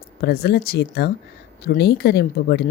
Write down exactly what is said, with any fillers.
ప్రజల చేత తృణీకరింపబడిన